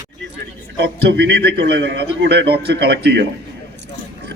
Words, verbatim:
Doctor വിനീതയ്ക്കുള്ളതാണ്, അതുകൂടെ doctor collect ചെയ്യണം.